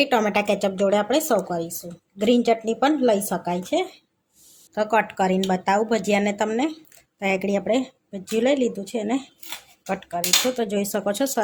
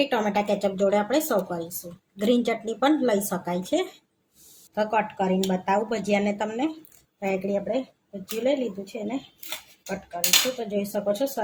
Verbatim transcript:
ટમેટા કેચઅપ જોડે આપણે સર્વ કરીશું. ગ્રીન ચટણી પણ લઈ શકાય છે. તો કટ કરીને બતાવું ભજીયાને તમને. તો આગળ આપણે ભજીયું લઈ લીધું છે અને કટ કરીશું. તો જોઈ શકો છો